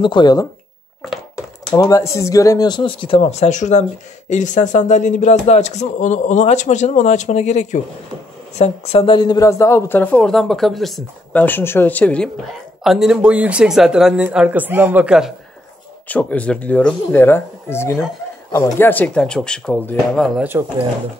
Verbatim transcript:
Bunu koyalım. Ama ben, siz göremiyorsunuz ki. Tamam. Sen şuradan Elif sen sandalyeni biraz daha aç kızım. Onu, onu açma canım. Onu açmana gerek yok. Sen sandalyeni biraz daha al bu tarafa. Oradan bakabilirsin. Ben şunu şöyle çevireyim. Annenin boyu yüksek zaten. Annenin arkasından bakar. Çok özür diliyorum Lera. Üzgünüm. Ama gerçekten çok şık oldu ya. Vallahi çok beğendim.